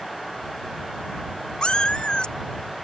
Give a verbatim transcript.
(no speech)